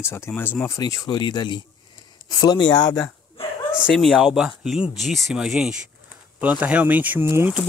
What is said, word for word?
Só tem mais uma frente florida ali. Flameada, semi-alba, lindíssima, gente. Planta realmente muito bonita.